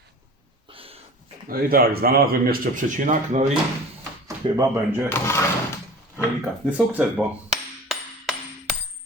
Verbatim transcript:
No i tak, znalazłem jeszcze przecinak, no i chyba będzie delikatny sukces, bo